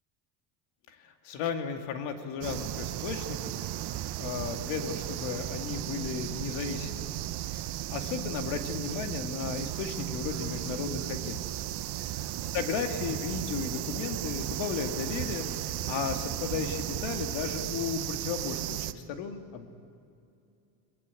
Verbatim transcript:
Сравнивая информацию из разных источников, а, при этом чтобы они были независимыми. Особенно обратим внимание на источники вроде международных агентств. Фотографии, видео и документы добавляют доверие, а совпадающие детали даже у противоборствующих сторон